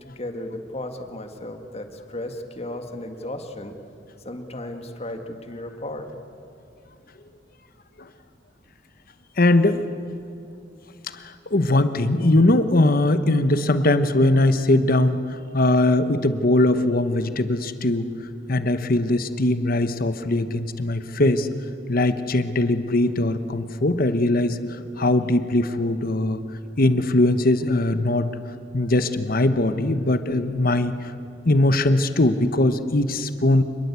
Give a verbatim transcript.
together the parts of myself that stress, chaos, and exhaustion sometimes try to tear apart. And one thing, you know, uh, you know the, sometimes when I sit down uh, with a bowl of warm vegetable stew and I feel the steam rise softly against my face, like gently breathe or comfort, I realize how deeply food uh, influences uh, not just my body but uh, my emotions too, because each spoon